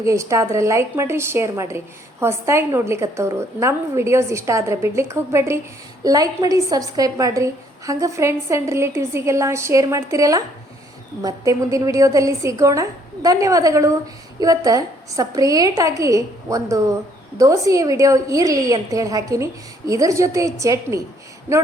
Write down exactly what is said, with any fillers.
ಇಷ್ಟ ಆದರೆ ಲೈಕ್ ಮಾಡಿರಿ, ಶೇರ್ ಮಾಡಿರಿ. ಹೊಸದಾಗಿ ನೋಡ್ಲಿಕ್ಕತ್ತವ್ರು ನಮ್ಮ ವಿಡಿಯೋಸ್ ಇಷ್ಟ ಆದರೆ ಬಿಡ್ಲಿಕ್ಕೆ ಹೋಗ್ಬೇಡ್ರಿ. ಲೈಕ್ ಮಾಡಿ, ಸಬ್ಸ್ಕ್ರೈಬ್ ಮಾಡಿರಿ. ಹಂಗೆ ಫ್ರೆಂಡ್ಸ್ ಆ್ಯಂಡ್ ರಿಲೇಟಿವ್ಸಿಗೆಲ್ಲ ಶೇರ್ ಮಾಡ್ತೀರಲ್ಲ. ಮತ್ತೆ ಮುಂದಿನ ವಿಡಿಯೋದಲ್ಲಿ ಸಿಗೋಣ. ಧನ್ಯವಾದಗಳು. ಇವತ್ತು ಸಪ್ರೇಟಾಗಿ ಒಂದು ದೋಸೆಯ ವಿಡಿಯೋ ಇರಲಿ ಅಂತೇಳಿ ಹಾಕೀನಿ. ಇದ್ರ ಜೊತೆ ಚಟ್ನಿ ನೋಡಿ.